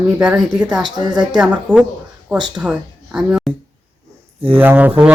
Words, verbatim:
আমি বেড়া হেঁটে খেতে আসতে যাইতে আমার খুব কষ্ট হয়। আমি